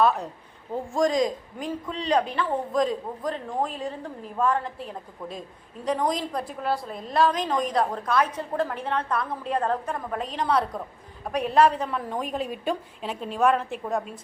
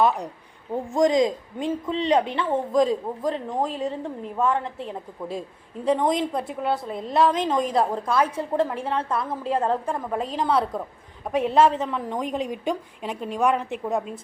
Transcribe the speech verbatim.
ஒவ்வொரு மின்குல் அப்படின்னா ஒவ்வொரு ஒவ்வொரு நோயிலிருந்தும் நிவாரணத்தை எனக்கு கொடு. இந்த நோயின் பர்டிகுலராக சொல்ல எல்லாமே நோய் தான். ஒரு காய்ச்சல் கூட மனிதனால் தாங்க முடியாத அளவுக்கு தான் நம்ம பலகீனமாக இருக்கிறோம். அப்போ எல்லா விதமான நோய்களை விட்டும் எனக்கு நிவாரணத்தை கொடு அப்படின்னு